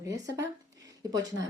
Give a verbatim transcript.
Салює себе і починаємо.